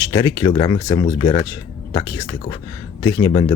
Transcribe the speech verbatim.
cztery kilogramy chcę mu zbierać takich styków. Tych nie będę